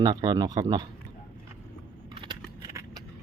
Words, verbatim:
หนักแล้วเนาะครับเนาะ